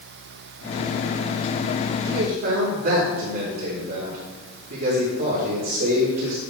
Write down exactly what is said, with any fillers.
He had found that to meditate about, because he thought he had saved his